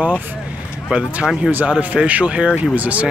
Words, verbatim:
off. By the time he was out of facial hair, he was a